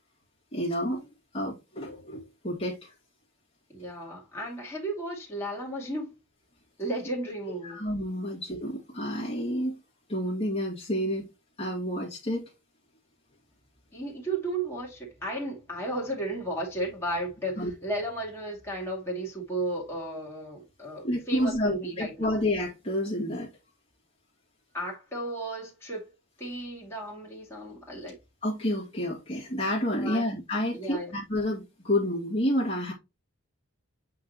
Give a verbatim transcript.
you know, uh, put it. Yeah, and have you watched Lala Majnu? Legendary movie. How much, you know, I don't think I've seen it. I've watched it. You, you don't watch it. I I also didn't watch it, but uh, Um, Laila Majnu is kind of very super uh, uh, like who's famous uh, movie like right who are now. the actors in that? Actor was Tripti Damri, some uh, like Okay, okay, okay. That one. that. Yeah, I Yeah, think yeah. that was a good movie, but I